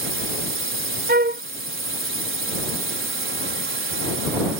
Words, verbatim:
(no speech)